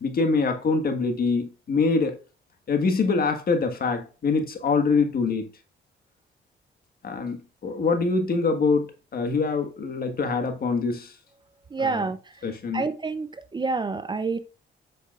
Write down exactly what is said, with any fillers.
became a accountability made uh, visible after the fact when it's already too late. And what do you think about uh, you have like to add up on this uh, Yeah, I session? think, yeah, I